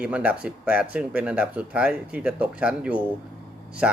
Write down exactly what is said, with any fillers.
อันดับสิบแปดซึ่งเป็นอันดับสุดท้ายที่จะตกชั้นอยู่